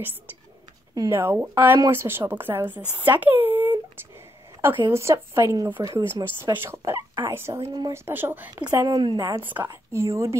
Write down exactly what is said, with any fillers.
first. No, I'm more special because I was the second. Okay, let's stop fighting over who's more special, but I still think I'm more special because I'm a mascot. You would be